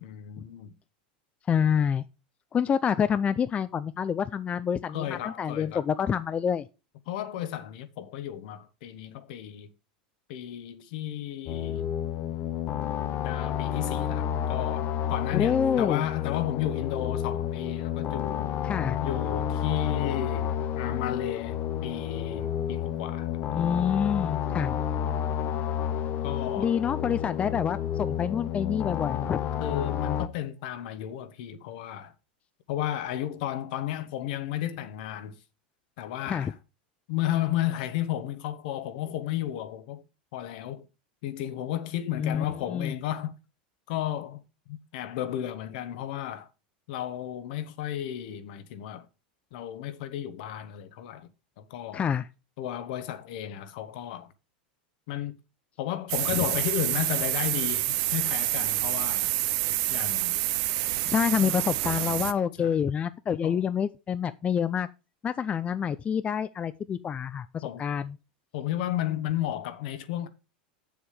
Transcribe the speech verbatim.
อืมใช่คุณโชตาเคยทำงานที่ไทยก่อนไหมคะหรือว่าทำงานบริษัทนี้มาเคยครับตั้งแต่เรียนเคยครับ จบแล้วก็ทำมาเรื่อยเพราะว่าบริษัทนี้ผมก็อยู่มาปีนี้ก็ปีปีที่เอ่อปีที่สี่แล้วครับก็ก่อนหน้าๆโอ้เนี้ยแต่ว่าแต่ว่าผมอยู่อินโดสองปีแล้วก็อยู่ค่ะอยู่ที่อ่ามาเลปีปีกว่าๆครับอืมค่ะก็ดีเนาะบริษัทได้แบบว่าส่งไปนู่นไปนี่บ่อยๆเนาะคือมันก็เป็นตามอายุอะพี่เพราะว่าเพราะว่าอายุตอนตอนเนี้ยผมยังไม่ได้แต่งงานแต่ว่าค่ะเมื่อเมื่อไหร่ที่ผมมีครอบครัวผมก็คงไม่อยู่อะผมก็พอแล้วจริงๆผมก็คิดเหมืออืนกันว่าผมเองก็ มก็แอบเบื่อเบื่อเหมือนกันเพราะว่าเราไม่ค่อยหมายถึงว่าเราไม่ค่อยได้อยู่บ้านอะไรเท่าไหร่แล้วก็ค่ะตัวบริษัทเองอ่ะเขาก็มันผมว่าผมกระโดดไปที่อื่นน่าจะได้ได้ดีไม่แพ้กันเพราะว่าอย่างใช่ค่ะมีประสบการณ์เราว่าโอเคใช่อยู่นะถ้าเกิดเพราะอายุยังไม่เป็นแบบไม่เยอะมากน่าจะหางานใหม่ที่ได้อะไรที่ดีกว่าค่ะประผมสบการณ์ผมคิดว่ามันมันเหมาะกับในช่วง